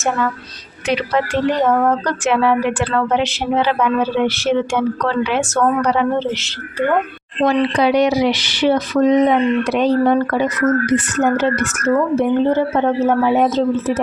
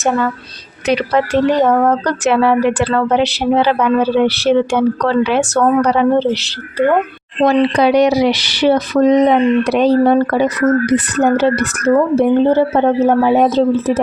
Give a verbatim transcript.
ಜನ ತಿರುಪತಿಲಿ ಯಾವಾಗಲೂ ಜನ ಅಂದರೆ ಜನ. ನಾವು ಬರೋ ಶನಿವಾರ ಭಾನುವಾರ ರಶ್ ಇರುತ್ತೆ ಅಂದ್ಕೊಂಡ್ರೆ ಸೋಮವಾರನೂ ರಶ್ ಇತ್ತು. ಒಂದು ಕಡೆ ರಶ್ ಫುಲ್ ಅಂದರೆ ಇನ್ನೊಂದು ಕಡೆ ಫುಲ್ ಬಿಸಿಲು ಅಂದರೆ ಬಿಸಿಲು. ಬೆಂಗಳೂರೇ ಪರವಾಗಿಲ್ಲ, ಮಳೆ ಆದರೂ ಬೀಳ್ತಿದೆ.